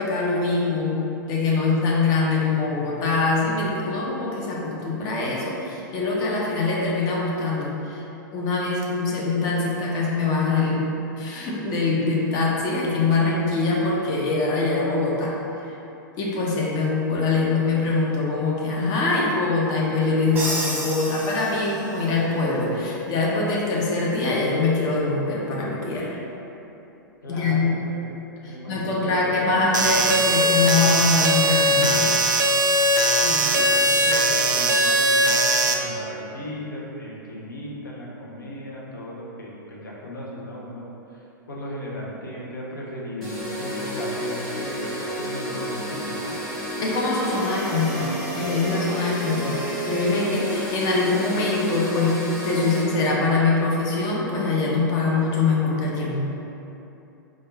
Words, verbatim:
Para lo mismo, de que no es tan grande como Bogotá, ¿sí me enti uno como que se acostumbra a eso, y es lo que a la final le termina gustando. Una vez un se un taxista casi me baja del del del taxi aquí en Barranquilla porque era de allá de Bogotá. Y pues él me buscó la lengua y me preguntó como que: "Ajá, ¿y Bogotá?". Y pues yo le dije como que Bogotá para mí es como ir al pueblo. Ya después del tercer día ya yo me quiero devolver para mi tierra. Ya no no encontraba qué más hacer porque no no encontraba qué más hacer. Sim, sim, perfecto. La parte de las las barranquitas, el climita, la comida, todo lo que, pues, ya conocen, ¿no? Uno, por lo general, tiende a preferir lo que está cerca de de lo que uno conoce, ¿no? Es como su zona de confort, es la zona de confort. Y obviamente en algún momento, pues, te soy sincera, para mi profesión, pues allá nos pagan mucho mejor que aquí.